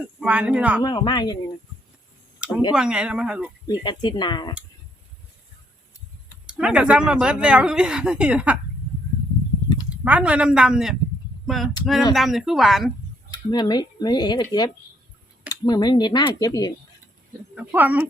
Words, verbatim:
หวานพี่น้องเมื่อกับมาอย่างนี้นะผมกวางไงแล้วมาค่ะลูกอีกอาทิตย์หน้ามันกับซ้ำมาเบิร์ดแล้วพี่นี่ละบ้านหน่วยดำๆเนี่ยเมื่อหน่วยดำๆเนี่ยคือหวานเมื่อไม่ไม่เอ๋กับเจี๊ยบเมื่อไม่เด็ดมากเจี๊ยบอีกความ